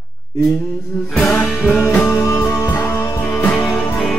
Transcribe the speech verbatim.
In the